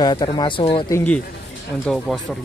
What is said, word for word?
termasuk tinggi untuk postur.